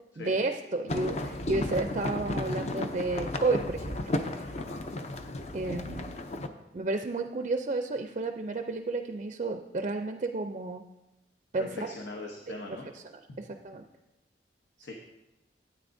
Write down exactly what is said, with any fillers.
sí. de esto. Yo, yo estaba hablando de COVID, por ejemplo. Eh, me parece muy curioso eso y fue la primera película que me hizo realmente como pensar reflexionar de ese y tema, ¿no? reflexionar, exactamente. Sí.